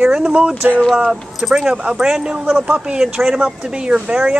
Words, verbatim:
You're in the mood to uh, to bring a, a brand new little puppy and train him up to be your very